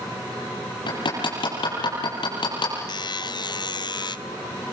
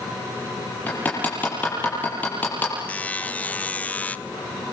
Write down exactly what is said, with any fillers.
(no speech)